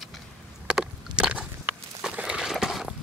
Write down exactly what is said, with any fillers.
(no speech)